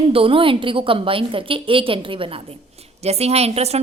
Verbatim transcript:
इन दोनों एंट्री को कंबाइन करके एक एंट्री बना दें। जैसे यहाँ इंटरेस्ट ऑन